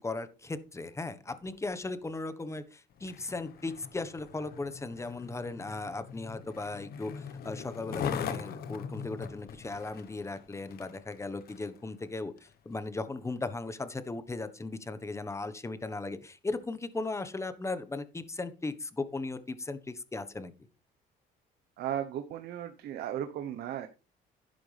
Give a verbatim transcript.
করার ক্ষেত্রে, হ্যাঁ? আপনি কি আসলে কোন রকমের টিপস অ্যান্ড ট্রিকস কি আসলে ফলো করেছেন? যেমন ধরেন আ আপনি হয়তোবা একটু আ সকালবেলা ঘুমিয়ে ঘুম থেকে ওঠার জন্য কিছু অ্যালার্ম দিয়ে রাখলেন বা দেখা গেল কি যে ঘুম থেকে উ মানে যখন ঘুমটা ভাঙলো সাথে, সাথে উঠে যাচ্ছেন বিছানা থেকে যেন আলসেমিটা না লাগে। এরকম কি কোনো আসলে আপনার মানে টিপস অ্যান্ড ট্রিকস গোপনীয় টিপস অ্যান্ড ট্রিকস কি আছে নাকি? আ গোপনীয় টি আ ওরকম না।